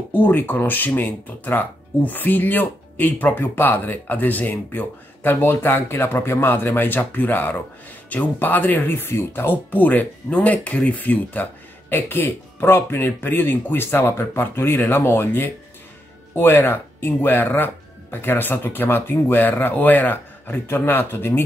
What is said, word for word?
un riconoscimento tra un figlio e il proprio padre, ad esempio, talvolta anche la propria madre, ma è già più raro. Cioè un padre rifiuta, oppure non è che rifiuta, è che proprio nel periodo in cui stava per partorire la moglie, o era in guerra, perché era stato chiamato in guerra, o era ritornato